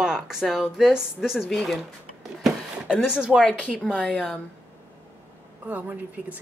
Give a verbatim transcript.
box. So this this is vegan, and this is where I keep my um oh I wonder if you can see